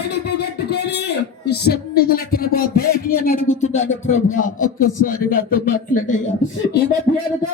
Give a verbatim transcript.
పెట్టుకొని సన్నిధులకి మా దేవి అని అడుగుతున్నాను ప్రభా. ఒక్కసారి నాతో మాట్లాడయ్యా. ఈ మధ్య